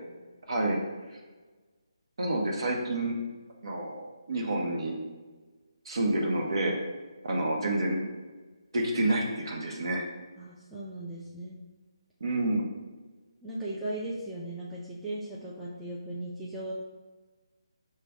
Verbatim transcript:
はい。なので最近、あの、日本に住んでるので、あの、全然できてないって感じですね。あ、そうなんですね。うん。なんか意外ですよね。なんか自転車とかってよく日常